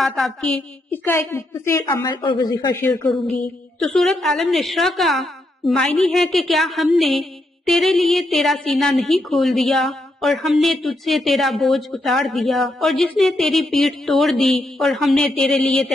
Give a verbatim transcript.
साथ आपकी इसका एक मुख्तसर अमल और वजीफा शेयर करूंगी। तो सूरत आलम नशरा का मायने है कि क्या हमने तेरे लिए तेरा सीना नहीं खोल दिया और हमने तुझसे तेरा बोझ उतार दिया, और जिसने तेरी पीठ तोड़ दी और हमने तेरे लिए